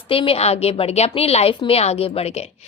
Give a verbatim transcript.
रास्ते में आगे बढ़ गए, अपनी लाइफ में आगे बढ़ गए।